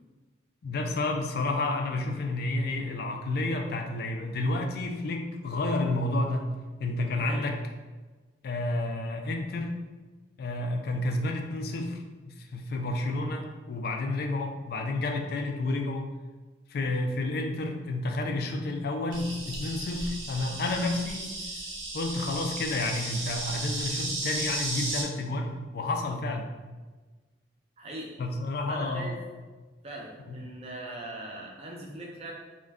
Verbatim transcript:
ده بسبب الصراحة أنا بشوف إن هي إيه العقلية بتاعت اللعيبة دلوقتي. فليك غير الموضوع ده. أنت كان عندك آه إنتر، آه كان كسبان اتنين صفر في في برشلونة، وبعدين رجعوا، وبعدين جاب التالت ورجعوا. في في الإنتر أنت خارج الشوط الأول اتنين صفر. أنا أنا نفسي قلت خلاص كده يعني أنت هتنزل الشوط التاني يعني تجيب تلات أجوان، وحصل فعلا. حقيقي. فبصراحة انا آه شايف فعلا ان آه، هانز فليك فعلا